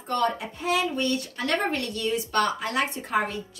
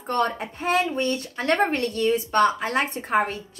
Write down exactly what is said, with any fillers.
got a pen which I never really use, but I like to carry